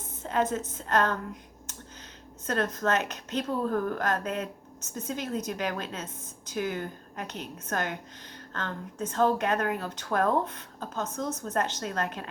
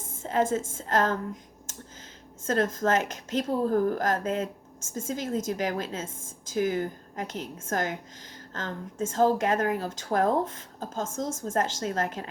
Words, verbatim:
as it's um, sort of like people who are there specifically to bear witness to a king. So um, this whole gathering of twelve apostles was actually like an